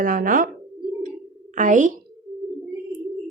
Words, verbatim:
I